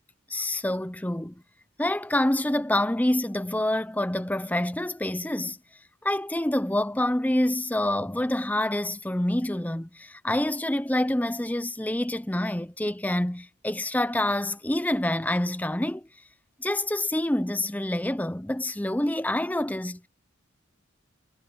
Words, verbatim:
So true. When it comes to the boundaries of the work or the professional spaces, I think the work boundaries uh, were the hardest for me to learn. I used to reply to messages late at night, take an extra task even when I was drowning, just to seem this reliable. But slowly I noticed